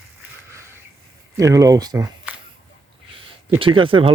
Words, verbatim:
এই হলো অবস্থা। তো ঠিক আছে, ভালো